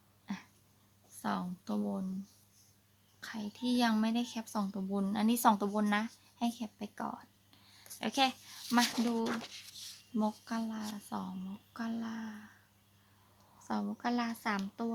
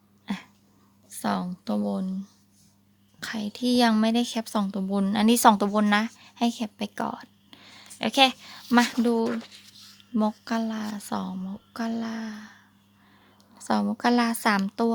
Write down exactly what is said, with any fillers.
อ่ะสองตัวบนใครที่ยังไม่ได้แคปสองตัวบนอันนี้สองตัวบนนะให้แคปไปก่อนโอเคมาดูมกราสองมกราสองมกราสามตัว